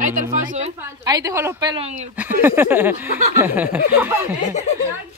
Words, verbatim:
Ahí está el falso, ¿eh? Ahí dejó los pelos en el...